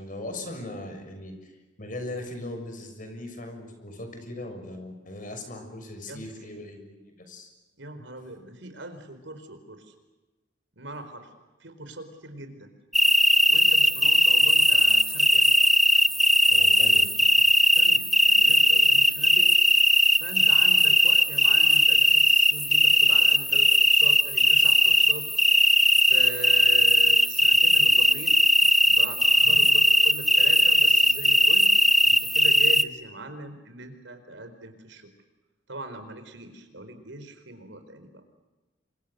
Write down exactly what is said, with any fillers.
هو اصلا يعني المجال اللي انا فيه اللي هو البيزنس ده ليه فعلا كورسات كتيره، ولا يعني انا اسمع عن كورس يا السي اف اي والاي بي اي بس؟ يا نهار أبيض، ده في ألف كورس وكورس. بمعنى الحرفي في كورسات كتير جدا. وأنت بسم الله ما شاء الله، أنت في سنة كام؟ انا تاني. تانية، يعني لسه قدامك سنتين. فأنت عندك وقت يا معلم، أنت الست شهور دي تاخد على الأقل تلات كورسات، أدي تسع كورسات في السنتين اللي فاضلين. بعد التخرج بس كل التلاتة بس زي الفل. أنت كده جاهز يا معلم إن أنت تقدم في الشغل. طبعا لو مالكش جيش، لو ليك جيش في موضوع تاني بقى.